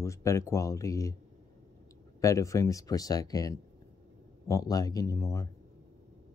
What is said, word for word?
It was better quality, better frames per second, won't lag anymore.